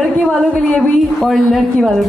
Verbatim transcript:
लड़के वालों के लिए भी और लड़की वालों